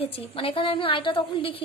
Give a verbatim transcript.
লিখেছি, মানে এখানে আমি আইটা তখন লিখি